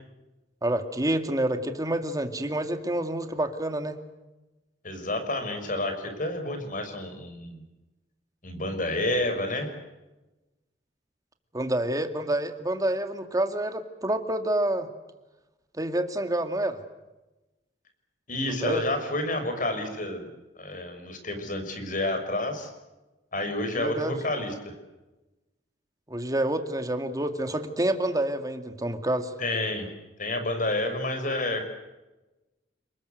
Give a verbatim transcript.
Araqueto, né? Araqueto é mais das antigas, mas ele tem umas músicas bacanas, né? Exatamente, Araqueta é bom demais, um, um, um Banda Eva, né? Banda, e, Banda, e, Banda Eva, no caso, era própria da, da Ivete Sangalo, não era? Isso, Banda ela já Eva? foi, né, a vocalista é, nos tempos antigos aí atrás, aí hoje é outro Verdade. vocalista. Hoje já é outro, né? Já mudou. Tem- Só que tem a Banda Eva ainda, então, no caso. Tem, tem a Banda Eva, mas é